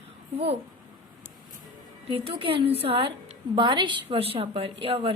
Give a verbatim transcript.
वो ऋतु के अनुसार बारिश वर्षा पर या